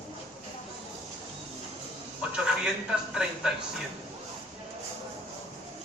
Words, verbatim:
ochocientos treinta y siete.